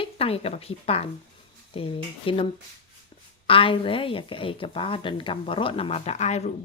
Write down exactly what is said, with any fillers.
tang ka hipan te kinom air ya ke e ka pa dan kambaro na mada air